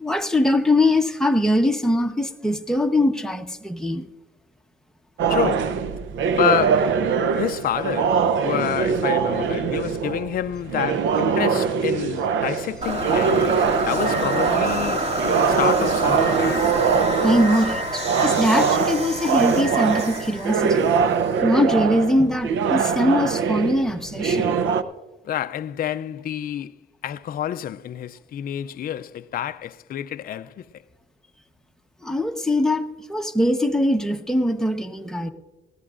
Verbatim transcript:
What stood out to me is how early some of his disturbing traits began. True. But his father, uh, if I remember, he was giving him that interest in dissecting eggs. That was probably the start of something. I know, right? His dad thought it was a healthy scientific curiosity, not realizing that his son was following an obsession. Yeah, and then the alcoholism in his teenage years, like that escalated everything. I would say that he was basically drifting without any guide.